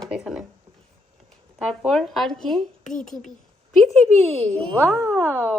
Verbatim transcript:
এখানে। তারপর আর কি? পৃথিবী। পৃথিবী, ওয়াও।